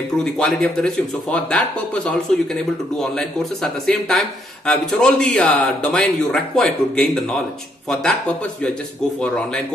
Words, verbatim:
improve the quality of the resume. So for that purpose also you can able to do online courses at the same time, uh, which are all the uh, domain you require to gain the knowledge. For that purpose you just go for online course.